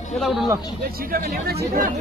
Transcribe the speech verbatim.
यता उठ्नु ल।